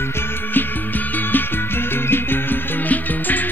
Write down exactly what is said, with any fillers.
(no speech)